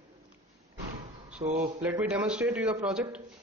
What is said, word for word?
So let me demonstrate you the project.